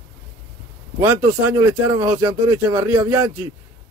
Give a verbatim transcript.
¿Cuántos años le echaron a José Antonio Echevarría Bianchi